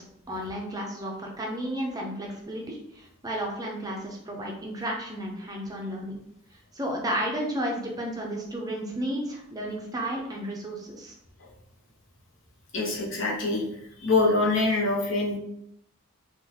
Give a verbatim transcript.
Online classes offer convenience and flexibility, while offline classes provide interaction and hands on learning. So, the ideal choice depends on the student's needs, learning style, and resources. Yes, exactly. Both online and offline